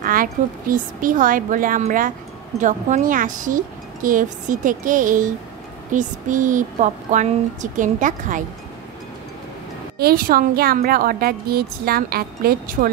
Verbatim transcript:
আর খুব ক্রিস্পি হয় বলে আমরা যখনই আসি কেএফসি থেকে এই ক্রিস্পি পপকর্ন চিকেনটা খাই। এর সঙ্গে আমরা অর্ডার দিয়েছিলাম এক প্লেট ছোলা।